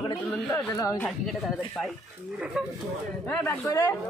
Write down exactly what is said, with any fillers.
তুলুন তো, যেন আমি সার্টিফিকেটটা তাড়াতাড়ি পাই। হ্যাঁ ব্যাক করে